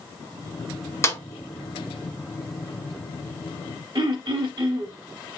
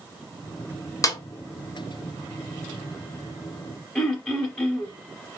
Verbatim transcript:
(no speech)